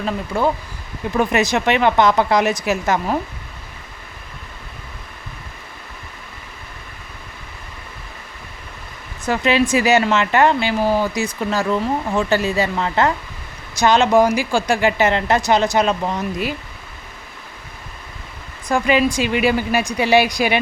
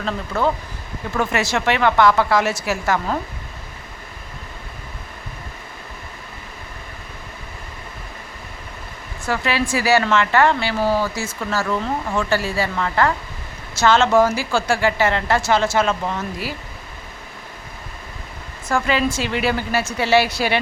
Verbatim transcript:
ఇప్పుడు ఇప్పుడు fresh up అయ్యి మా పాప కాలేజ్కి వెళ్తాము. సో ఫ్రెండ్స్, ఇదే అనమాట మేము తీసుకున్న రూము, హోటల్ ఇదే అనమాట. చాలా బాగుంది, కొత్తగా కట్టారంట, చాలా చాలా బాగుంది. సో ఫ్రెండ్స్, ఈ వీడియో మీకు నచ్చితే లైక్, షేర్